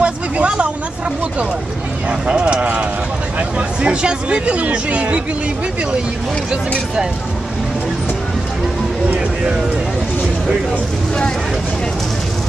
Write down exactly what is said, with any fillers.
У вас выбивала, а у нас работала. Ага. Сейчас выбила уже, и выбила, и выбила, и мы уже замерзаем.